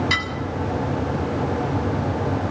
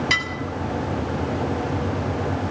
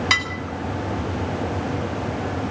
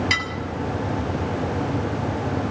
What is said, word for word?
(no speech)